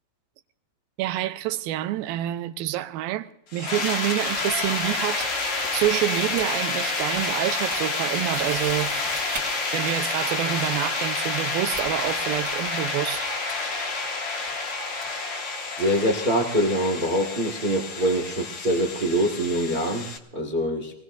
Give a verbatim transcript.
Ja, hi Christian, äh, du sag mal, mich würde mal mega interessieren, wie hat Social Media eigentlich deinen Alltag so verändert? Also, wenn du jetzt gerade so darüber nachdenkst, so bewusst, aber auch vielleicht unbewusst. Sehr, sehr stark, würde ich auch mal behaupten. Das ging ja bei mir schon sehr, sehr früh los in jungen Jahren. Also ich